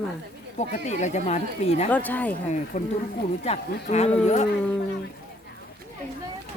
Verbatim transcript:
ปกติเราจะมาทุกปีนะก็ใช่ค่ะคนทุกคู่รู้จักลูกค้าเราเยอะ